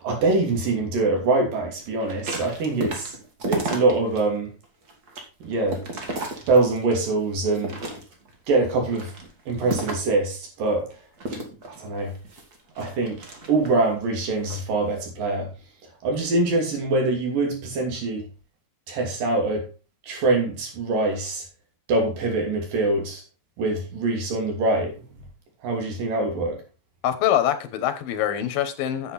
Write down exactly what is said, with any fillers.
I bet even see him do it at right back, to be honest. I think it's it's a lot of um, yeah, bells and whistles and get a couple of impressive assists, but I don't know. I think all round Reece James is a far better player. I'm just interested in whether you would potentially test out a Trent Rice double pivot in midfield with Reece on the right. How would you think that would work? I feel like that could be that could be very interesting.